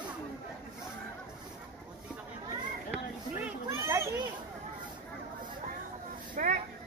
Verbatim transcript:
Daddy! Bert!